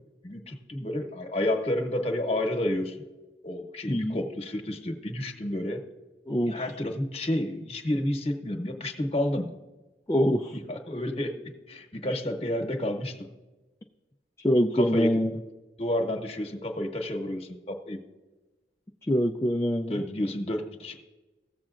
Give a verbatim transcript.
Bir gün tuttum böyle ayaklarımda tabii ağaca dayıyorsun. O şey bir koptu sırt üstü. Bir düştüm böyle. Of. Her tarafım şey hiçbir yerimi hissetmiyorum. Yapıştım kaldım. Of. Ya öyle birkaç dakika yerde kalmıştım. Çok kafayı fena. Duvardan düşüyorsun, kafayı taşa vuruyorsun, kafayı. Çok fena. Dört gidiyorsun dört kişi.